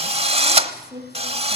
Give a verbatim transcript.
six,